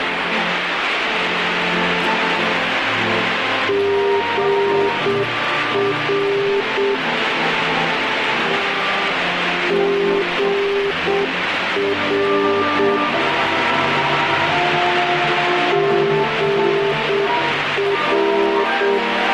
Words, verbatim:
(no speech)